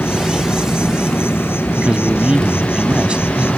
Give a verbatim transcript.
Because we'll leave you in rest.